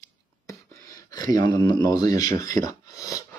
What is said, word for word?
黑羊的脑子也是黑的。